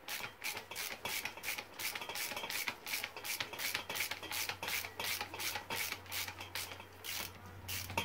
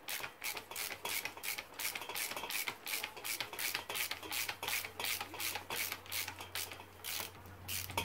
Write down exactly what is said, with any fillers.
(no speech)